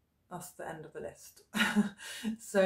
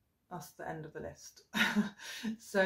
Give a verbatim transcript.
that's the end of the list. So